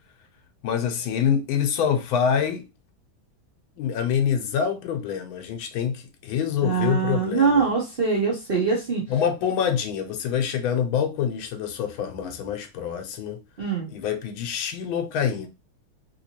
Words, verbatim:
Mas assim, ele, ele só vai amenizar o problema. A gente tem que resolver o Ah, problema. não, eu sei, eu sei. E assim, É uma pomadinha. Você vai chegar no balconista da sua farmácia mais próximo hum, e vai pedir xilocaína.